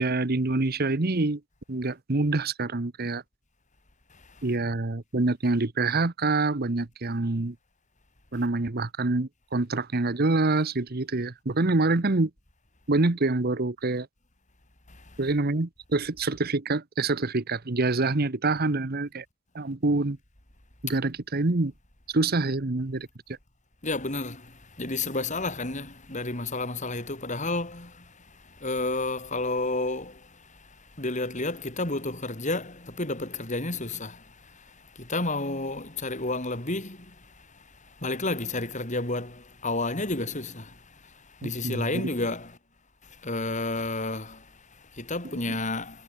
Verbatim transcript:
Ya di Indonesia ini nggak mudah sekarang, kayak ya banyak yang di P H K, banyak yang apa namanya bahkan kontraknya nggak jelas gitu-gitu ya. Bahkan kemarin kan banyak tuh yang baru kayak apa sih namanya sertifikat eh sertifikat ijazahnya ditahan dan lain-lain, kayak ya ampun, negara kita ini susah ya memang dari kerja. Ya bener, jadi serba salah kan ya dari masalah-masalah itu. Padahal eh, kalau dilihat-lihat kita butuh kerja tapi dapat kerjanya susah. Kita mau cari uang lebih, balik lagi cari kerja buat awalnya juga susah. Di sisi lain juga eh, kita punya